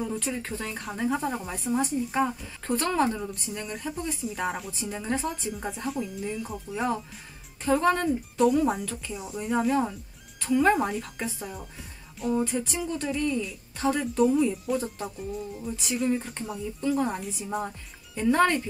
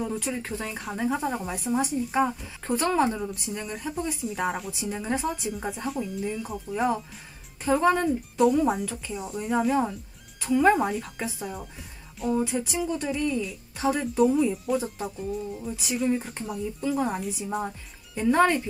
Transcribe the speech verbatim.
노출 교정이 가능하다라고 말씀하시니까 교정만으로도 진행을 해보겠습니다 라고 진행을 해서 지금까지 하고 있는 거고요. 결과는 너무 만족해요. 왜냐면 정말 많이 바뀌었어요. 어, 제 친구들이 다들 너무 예뻐졌다고, 지금이 그렇게 막 예쁜 건 아니지만 옛날에